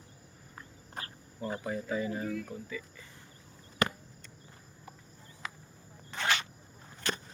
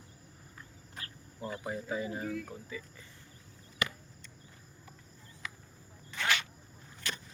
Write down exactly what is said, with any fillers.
Makapaya tayo ng konti.